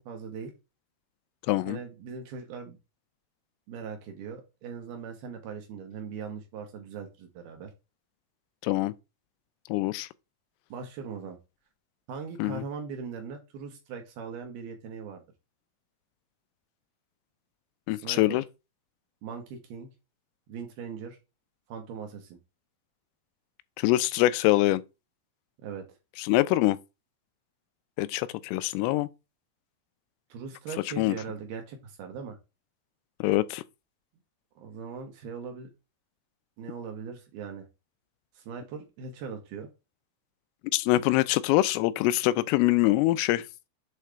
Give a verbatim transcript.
Fazla değil. Tamam. Yine bizim çocuklar merak ediyor. En azından ben seninle paylaşayım dedim. Hem bir yanlış varsa düzeltiriz beraber. Tamam. Olur. Başlıyorum o zaman. Hangi Hı hı. kahraman birimlerine True Strike sağlayan bir yeteneği vardır? Hı, Sniper, söyle. Monkey King, Wind Ranger, Phantom Assassin. True Strike sağlayan. Evet. Sniper mı? Headshot atıyor aslında ama. True Çok Strike şey saçma diyor olmuş. herhalde. Gerçek hasar değil mi? Evet. O zaman şey olabilir. Ne olabilir? Yani Sniper headshot atıyor. Sniper'ın headshot'ı var. O True Strike atıyor mu bilmiyorum ama şey.